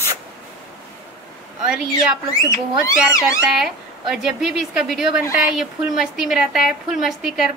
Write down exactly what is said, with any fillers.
और ये आप लोग से बहुत प्यार करता है और जब भी भी इसका वीडियो बनता है ये फुल मस्ती में रहता है, फुल मस्ती कर